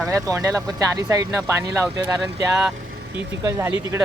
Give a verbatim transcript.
चांगल्या तोंड्याला चारी साईडनं पाणी लावतोय कारण त्या ती चिखल झाली तिकडं